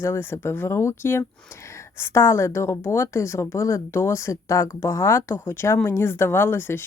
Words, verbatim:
взяли себе в руки, стали до роботи і зробили досить так багато, хоча мені здавалося,